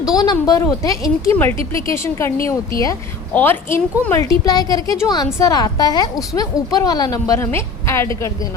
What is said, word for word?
दो नंबर होते हैं, इनकी मल्टीप्लिकेशन करनी होती है और इनको मल्टीप्लाई करके जो आंसर आता है उसमें ऊपर वाला नंबर हमें ऐड कर देना।